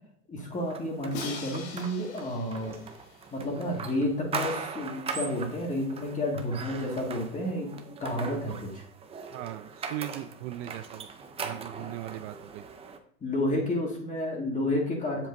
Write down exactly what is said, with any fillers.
इसको आप ये मान के चलो कि अ, मतलब ना रेत में क्या बोलते हैं, रेत में क्या ढूँढने जैसा बोलते हैं, एक कहावत है कुछ। हाँ, सुई ढू ढूँढने जैसा, हाँ, ढूँढने वाली बात हो गई। लोहे के उसमें लोहे के कारखाने